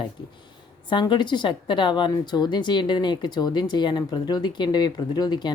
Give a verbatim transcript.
ഉണ്ടാക്കി. സംഘടിച്ചു ശക്തരാവാനും ചോദ്യം ചെയ്യേണ്ടതിനെയൊക്കെ ചോദ്യം ചെയ്യാനും പ്രതിരോധിക്കേണ്ടവയെ പ്രതിരോധിക്കാനും